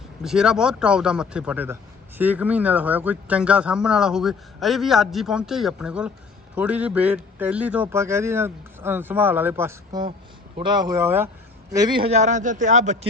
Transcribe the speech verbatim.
ਬਸ਼ੇਰਾ ਬਹੁਤ ਟੌਪ ਦਾ ਮੱਥੇ ਪਟੇ ਦਾ, ਛੇ ਕੁ ਮਹੀਨਿਆਂ ਦਾ ਹੋਇਆ, ਕੋਈ ਚੰਗਾ ਸਾਂਭਣ ਵਾਲਾ ਹੋਵੇ। ਇਹ ਵੀ ਅੱਜ ਹੀ ਪਹੁੰਚੇ ਹੀ ਆਪਣੇ ਕੋਲ, ਥੋੜੀ ਜਿਹੀ ਵੇਟ ਟੈਲੀ ਤੋਂ ਆਪਾਂ ਕਹਿ ਦਈਏ ਸੰਭਾਲ ਵਾਲੇ ਪਾਸੋਂ ਥੋੜਾ ਹੋਇਆ ਹੋਇਆ। ਇਹ ਵੀ ਹਜ਼ਾਰਾਂ 'ਚ, ਤੇ ਆਹ ਬੱਚੇ